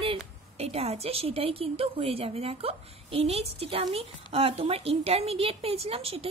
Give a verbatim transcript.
এটা আছে সেটাই কিন্তু হয়ে যাবে। দেখো এনএইচ যেটা আমি তোমার ইন্টারমিডিয়েট পেয়েছিলাম সেটা